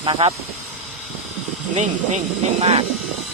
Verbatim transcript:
นะครับนิ่งนิ่งนิ่งมาก